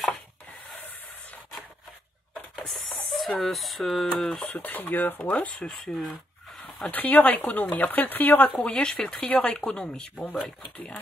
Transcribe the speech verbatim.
ce, ce, ce trieur. Ouais, c'est un trieur à économie. Après le trieur à courrier, je fais le trieur à économie. Bon, bah écoutez, hein.